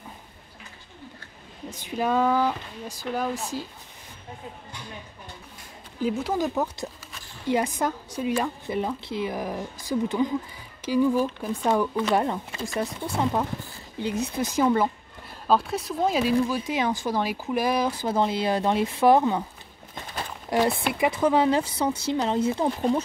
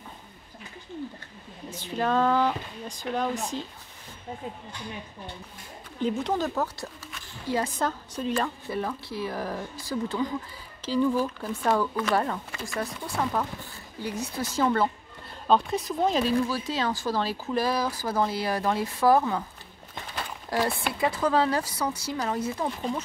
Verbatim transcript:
Il y a celui-là, il y a ceux-là aussi. Les boutons de porte, il y a ça, celui-là, celle-là, qui est euh, ce bouton, qui est nouveau, comme ça, ovale. Je trouve ça trop sympa. Il existe aussi en blanc. Alors très souvent, il y a des nouveautés, hein, soit dans les couleurs, soit dans les, euh, dans les formes. Euh, c'est quatre-vingt-neuf centimes. Alors ils étaient en promo.